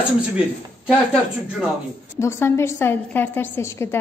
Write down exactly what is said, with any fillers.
Səsimizi verir. Tərtər üçün günahıyım. doxsan beş sayılı Tərtər seçkidə